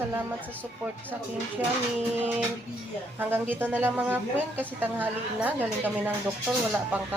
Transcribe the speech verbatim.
Salamat sa support sa aking channel. Hanggang dito na lang mga friend kasi tanghali na. Galing kami ng doktor. Wala pang